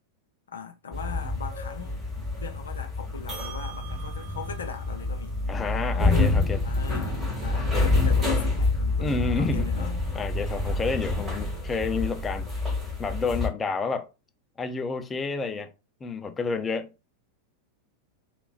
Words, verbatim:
อ่าแต่ว่าบางครั้งเพื่อนเขาก็จะขอบคุณเราแต่ว่าบางครั้งเขาจะเขาก็จะด่าเราเลยก็มีอ่าโอเคโอเคอืมอ่าโอเคผมเคยเล่นอยู่ผมเคยมีประสบการณ์แบบโดนแบบด่าว่าแบบ are you okay อะไรเงี้ยอืมผมก็โดนเยอะ